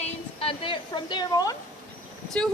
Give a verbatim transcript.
And there, from there on, two